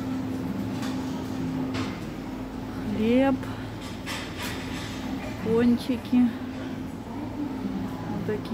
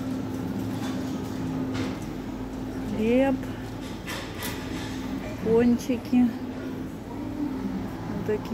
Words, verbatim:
Хлеб, пончики. Вот такие.